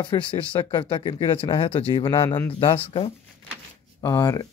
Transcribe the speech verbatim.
फिर शीर्षक कविता किनकी रचना है, तो जीवनानंद दास का। और